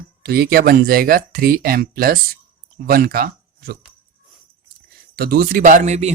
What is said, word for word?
तो ये क्या बन जाएगा, थ्री एम प्लस वन का रूप। तो दूसरी बार में भी